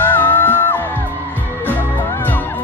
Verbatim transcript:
(no speech)